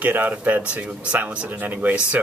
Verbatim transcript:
get out of bed to silence it in any way. So